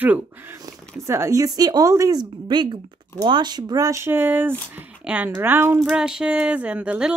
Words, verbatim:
true. So you see all these big wash brushes and round brushes and the little